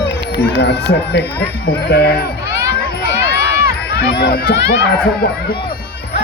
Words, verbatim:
ทีมงานเส้นเล็กเพชรมุมแดงทีมงานจักรวรรดิสวรรค์